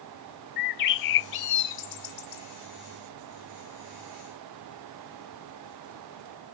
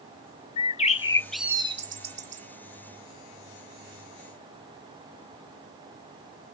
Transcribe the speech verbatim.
(no speech)